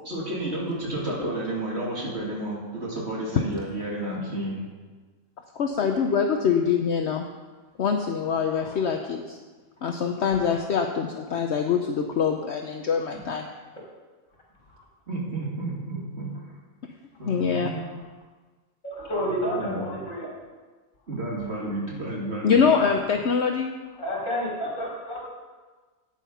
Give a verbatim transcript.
So can you don't go to church at all anymore? You don't worship anymore because of all this thing you're hearing and seeing. Of course I do, but I go to Redeem here now. Once in a while if I feel like it. And sometimes I stay at home, sometimes I go to the club and enjoy my time. Yeah. That's valid, valid, valid. You know um, technology